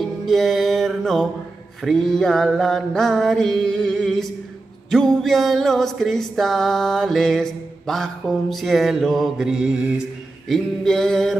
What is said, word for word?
Invierno, fría la nariz, lluvia en los cristales, bajo un cielo gris. Invierno.